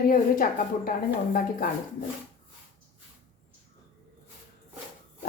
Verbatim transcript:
ചെറിയൊരു ചക്കപ്പുട്ടാണ് ഞാൻ ഉണ്ടാക്കി കാണിക്കുന്നത്.